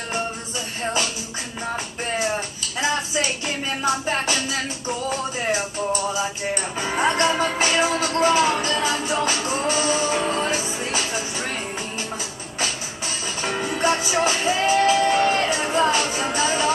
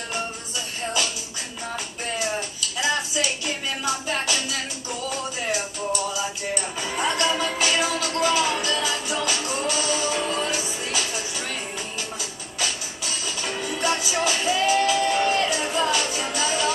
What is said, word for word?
Love is a hell you cannot bear, and I say give me my back and then go there for all I care. I got my feet on the ground and I don't go to sleep, I dream. You got your head